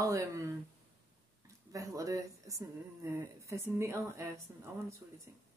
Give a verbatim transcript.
Øhm, hvad hedder det? Sådan øh, fascineret af sådan overnaturlige ting.